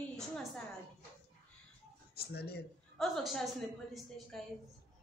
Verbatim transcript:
شو ما صار؟ شنو قصدك شايف من البوليس ليش قاعد؟